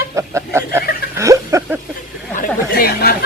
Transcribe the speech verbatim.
Tingnan.